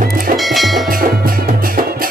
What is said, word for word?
(no speech)